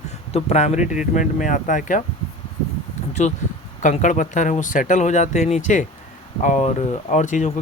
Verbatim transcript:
तो primary treatment में आता है क्या, जो कंकड़ पत्थर है वो सेटल हो जाते हैं नीचे और और चीज़ों को